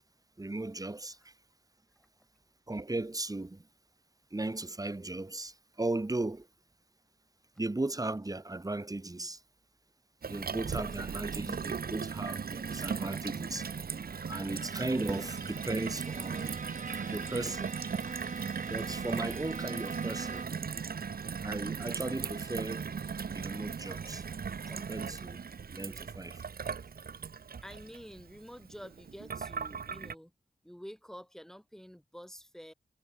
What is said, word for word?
remote jobs compared to nine to five jobs. Although they both have their advantages, they both have their advantages, they both have their disadvantages, and it kind of depends on the person. But for my own kind of person, I actually prefer remote jobs compared to nine to five. I mean, remote job, you get to, you know, you wake up, you're not paying bus fare.